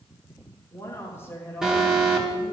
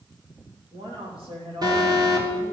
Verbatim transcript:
One officer had already